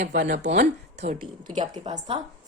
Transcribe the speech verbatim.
One upon thirteen. तो ये आपके पास था